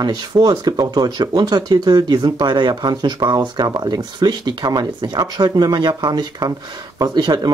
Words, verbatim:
nicht vor. Es gibt auch deutsche Untertitel, die sind bei der japanischen Sprachausgabe allerdings Pflicht. Die kann man jetzt nicht abschalten, wenn man Japanisch kann. Was ich halt immer